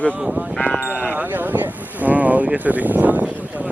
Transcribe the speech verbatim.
ಬೇಕು ಹಾಂ ಅವ್ರಿಗೆ ಸರಿ